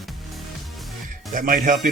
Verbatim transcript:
That might help you